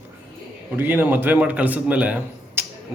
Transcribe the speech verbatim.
ಹುಡುಗಿನ ಮದುವೆ ಮಾಡಿ ಕಳ್ಸಿದ್ಮೇಲೆ